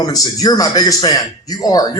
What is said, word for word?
and said, "You're my biggest fan." You are. You're